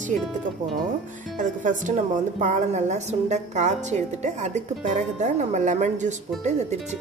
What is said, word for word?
எடுத்துக்க போகிறோம். அதுக்கு ஃபஸ்ட்டு நம்ம வந்து பாலை நல்லா சுண்ட காய்ச்சி எடுத்துகிட்டு அதுக்கு பிறகு தான் நம்ம லெமன் ஜூஸ் போட்டு இதை திரிச்சு